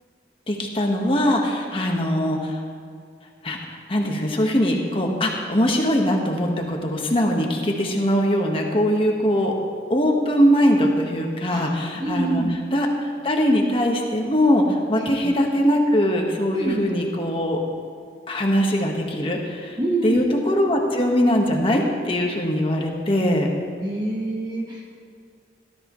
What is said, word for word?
てきたのは、あの、ななんですかね、そういう風にこう、あ、面白いなと思ったことを素直に聞けてしまうような、こういうこう、オープンマインドというか、あの、だ誰に対しても分け隔てなく、そういう風にこう、話ができるっていうところは強みなんじゃないっていう風に言われて。へえ。